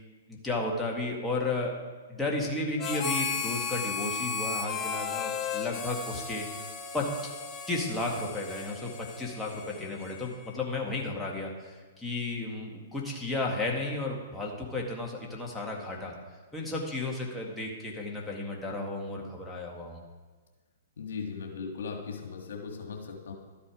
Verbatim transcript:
क्या होता है अभी और डर इसलिए भी कि अभी एक दोस्त का डिवोर्स ही हुआ है हाल-फिलहाल में और लगभग उसके पच्चीस लाख रुपए गए हैं, उसको पच्चीस लाख रुपए देने पड़े। तो मतलब मैं वहीं घबरा गया कि उम, कुछ किया है नहीं और फालतू का इतना स इतना सारा घाटा। तो इन सब चीज़ों से क देख के कहीं न कहीं मैं डरा हुआ हूँ और घबराया हुआ हूँ। जी, जी, मैं बिल्कुल आपकी समस्या को समझ सकता हूँ।